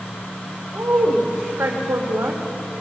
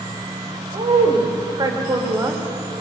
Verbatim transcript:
Oh, try before blood?